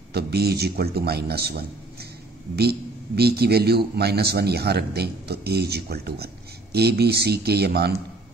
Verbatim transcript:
तो b is equal to minus one. B B की value minus one यहाँ रख दें तो a is equal to one. A B C के ये मान